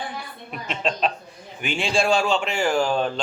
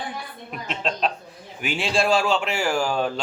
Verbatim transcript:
vinegar વાળું આપણે